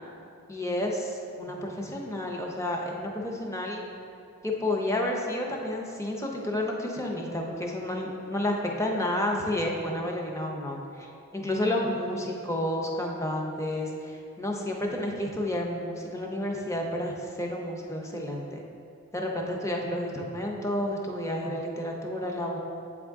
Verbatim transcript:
y es una profesional, o sea, es una profesional que podía haber sido también sin su título de nutricionista, porque eso no, no le afecta en nada si es buena bailarina o no. Incluso los músicos, cantantes, no siempre tenés que estudiar música en la universidad para ser un músico excelente. De repente estudias los instrumentos, estudias la literatura, la